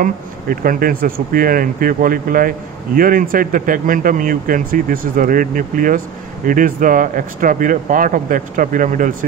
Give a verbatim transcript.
It contains the superior and inferior colliculi. Here inside the tegmentum you can see this is the red nucleus. It is the extra part of the extrapyramidal system.